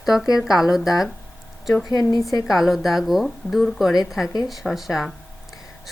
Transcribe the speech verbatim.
ত্বকের কালো দাগ, চোখের নিচে কালো দাগও দূর করে থাকে শসা।